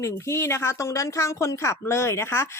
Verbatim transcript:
หนึ่งที่นะคะตรงด้านข้างคนขับเลยนะคะ